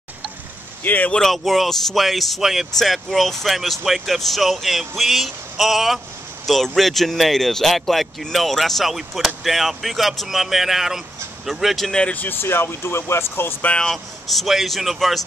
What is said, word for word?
Yeah, what up, world? Sway, Sway and Tech, world famous wake up show, and we are the originators. Act like you know. That's how we put it down. Big up to my man Adam. The originators. You see how we do it, West Coast bound. Sway's Universe